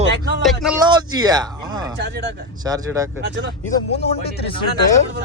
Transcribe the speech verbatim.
ಟೆಕ್ನಾಲಜಿಯ charge ಇಡಾಕ charge ಇಡಾಕ ಇದು ಮುಂದೆ ಹೊಂಟೈತ್ರಿ ಸೀಟ್